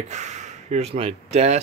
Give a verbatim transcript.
Here's my desk.